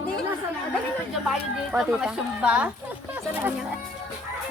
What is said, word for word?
Pati ito.